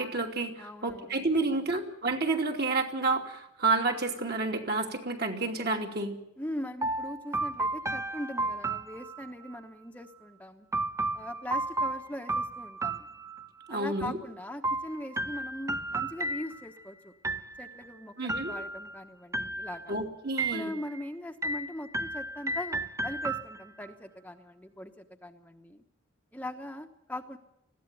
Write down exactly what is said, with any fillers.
ప్లాస్టిక్‌లోకి okay. అయితే మీరింకా వంటగదిలోకి ఏ రకంగా అలవాటు చేసుకున్నారండి ప్లాస్టిక్‌ని తగ్గించడానికి? హ్మ్. మనం ఇప్పుడు చూసినట్లయితే చెత్తుంటుంది గదా! వేస్ట్ అనేది మనం ఏం చేస్తూ ఉంటాం, ఆహ్, ప్లాస్టిక్ కవర్స్‌లో ఏసేస్తూ ఉంటాం. అలా అవును. కాకుండా కిచెన్ వేస్ట్‌ని మనం మంచిగా రీయూజ్ చేసుకోవచ్చు. చెట్లకి, మొక్కలకి హుహు. వాడటం కానివ్వండి ఇలాగా. ఓకే. ఇప్పుడు మనం ఏం చేస్తామంటే మొత్తం చెత్తంతా కలిపేస్తుంటాం. తడి చెత్త కానివ్వండి, పొడి చెత్త కానివ్వండి. ఇలాగా కాకుం